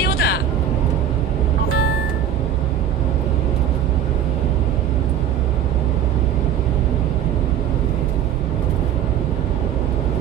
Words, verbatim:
丢的。